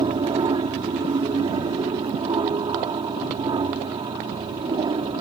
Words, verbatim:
(no speech)